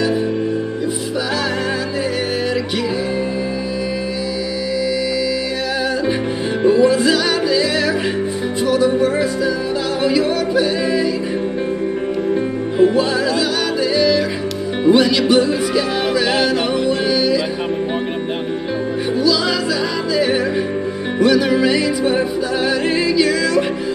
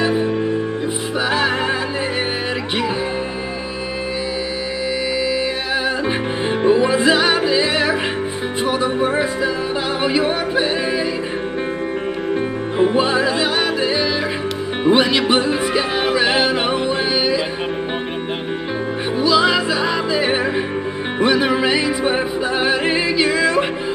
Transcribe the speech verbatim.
find it again. Was I there for the worst of all your pain? Was I there when your blue sky ran away? Was I there when the rains were flooding you?